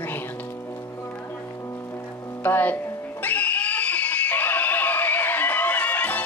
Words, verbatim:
your hand. But